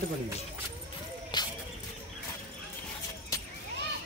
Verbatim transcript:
बनी है।